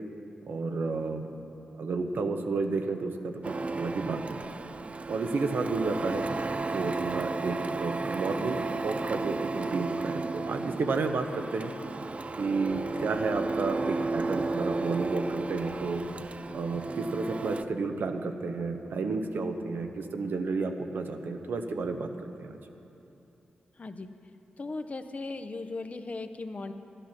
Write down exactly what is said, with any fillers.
और अगर उगता हुआ सूरज देख लें तो उसका तो अलग ही बात है। और इसी के साथ जुड़ जाता है जो मॉर्निंग वॉक का जो रूटीन होता है। तो आज इसके बारे में बात करते हैं कि क्या है आपका एक पैटर्न, अगर आप मॉर्निंग वॉक करते हैं तो किस तरह से अपना शेड्यूल प्लान करते हैं, टाइमिंग्स क्या होती हैं, किस टाइम जनरली आप उठना चाहते हैं, थोड़ा इसके बारे में बात करते हैं आज। हाँ जी। तो जैसे यूजुअली है कि मॉर्निंग